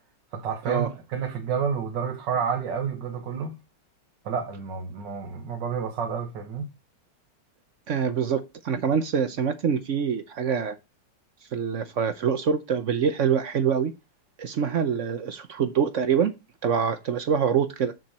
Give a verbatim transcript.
فانت عارفين اه. كأنك في الجبل ودرجة حرارة عالية قوي والجو ده كله. فلا المو- المو- الموضوع بيبقى صعب قوي، فاهمني؟ آه، بالظبط. انا كمان س- سمعت ان في حاجه في ال- في في الاقصر بتبقى بالليل حلوه حلوه قوي، اسمها ال- الصوت والضوء تقريبا، تبع تبقى شبه عروض كده.